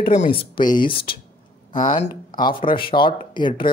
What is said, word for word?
atrium is spaced, and after a short atrium